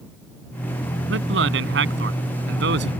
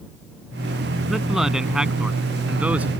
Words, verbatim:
Nikola Den Hagthorp and those